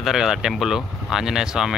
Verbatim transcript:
కదా టెంపుల్ ఆంజనేయ స్వామి